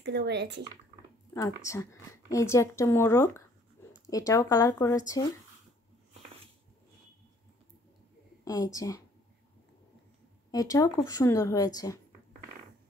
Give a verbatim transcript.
Kilo বেড়েছি। আচ্ছা, এই যে একটা মোরগ, এটাও কালার করেছে। এই যে এটাও খুব সুন্দর হয়েছে।